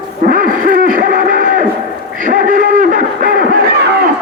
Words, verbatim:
রাষ্ট্রের সমাবেশ সেদিন ডাক্তার